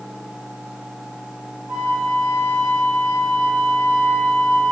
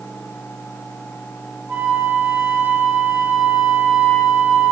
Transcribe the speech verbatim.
(no speech)